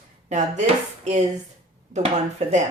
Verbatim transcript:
Now this is the one for them.